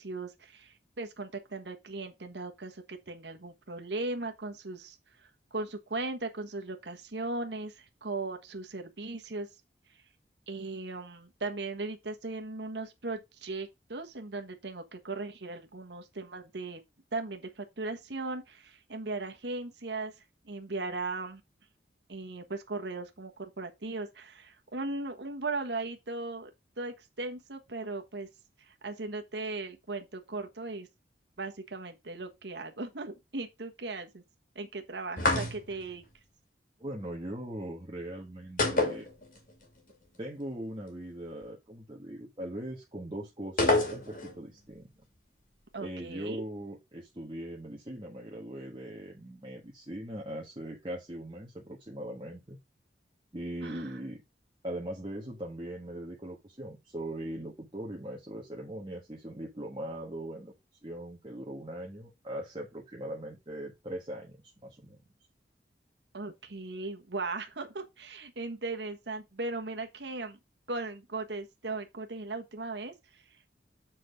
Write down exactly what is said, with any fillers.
servicios, pues contactando al cliente en dado caso que tenga algún problema con sus, con su cuenta, con sus locaciones, con sus servicios. Y um, también ahorita estoy en unos proyectos en donde tengo que corregir algunos temas de también de facturación, enviar a agencias, enviar a eh, pues correos como corporativos. Un, un brolo ahí todo, todo extenso, pero pues haciéndote el cuento corto es básicamente lo que hago. ¿Y tú qué haces? ¿En qué trabajas? ¿A qué te dedicas? Bueno, yo realmente tengo una vida, ¿cómo te digo? Tal vez con dos cosas un poquito distintas. Eh, Ok. yo estudié medicina, me gradué de medicina hace casi un mes aproximadamente. Y además de eso, también me dedico a locución. Soy locutor y maestro de ceremonias. Hice un diplomado en locución que duró un año, hace aproximadamente tres años, más o menos. Ok, wow, interesante. Pero mira que con, como te, te- como te dije la última vez,